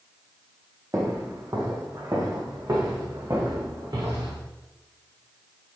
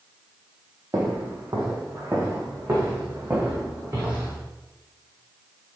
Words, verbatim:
(no speech)